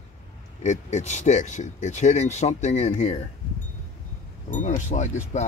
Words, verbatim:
it, it sticks. It, it's hitting something in here. We're going to slide this back.